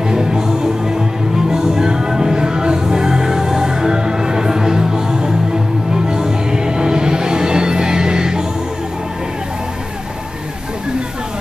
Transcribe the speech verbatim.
(no speech)